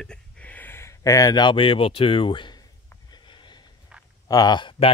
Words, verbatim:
and I'll be able to uh, back